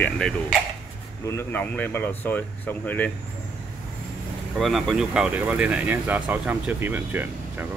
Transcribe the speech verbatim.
Điện đầy đủ, đun nước nóng lên bắt đầu sôi, xông hơi lên. Các bạn nào có nhu cầu thì các bạn liên hệ nhé. Giá sáu trăm, chi phí vận chuyển. Chào các bạn.